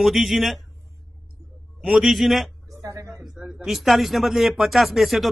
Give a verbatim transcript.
मोदी जी ने मोदी जी ने पिસ્તાलीस ने बदले ये पचास बेचे तो